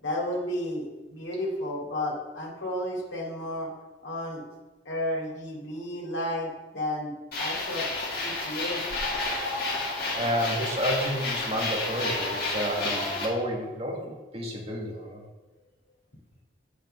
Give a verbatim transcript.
That would be beautiful, but I'd probably spend more on R G B light than actual C P U. Um, this R G B is mandatory. It's um, lowering, lowering P C building.